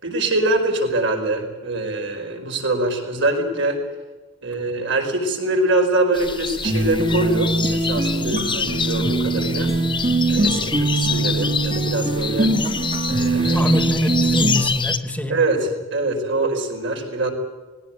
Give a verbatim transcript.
Bir de şeyler de çok herhalde e, bu sıralar. Özellikle e, erkek isimleri biraz daha böyle klasik şeylerini koruyor. Esasında gördüğüm kadarıyla. E, eski Türk isimleri ya da biraz böyle... E, Ahmet Mehmet bizim isimler, Hüseyin. Evet, evet o isimler. Biraz